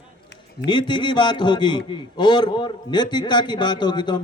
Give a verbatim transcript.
नीति की बात होगी और नैतिकता की बात होगी तो